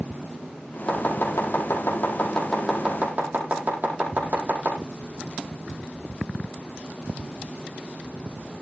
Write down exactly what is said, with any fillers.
(no speech)